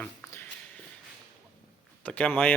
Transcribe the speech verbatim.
Таке має